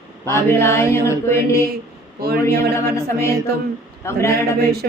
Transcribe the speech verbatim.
പാപികളായ ഞങ്ങൾക്ക് വേണ്ടി ഇപ്പോഴും ഞങ്ങളുടെ മരണസമയത്തും തമ്പുരാനോട് അപേക്ഷിച്ചുകൊള്ളണമേ.